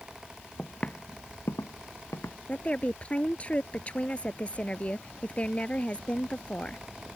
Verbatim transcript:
Let there be plain truth between us at this interview, if there never has been before.